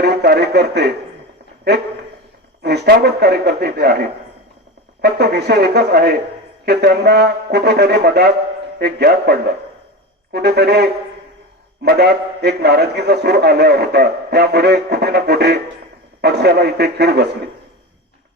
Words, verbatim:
कार्यकर्ते एक निष्ठावंत कार्यकर्ते इथे आहेत. फक्त विषय एकच आहे की त्यांना कुठेतरी मधात एक गॅप पडलं, कुठेतरी मधात एक नाराजगीचा सूर आला होता, त्यामुळे कुठे ना कुठे पक्षाला इथे खीळ बसली.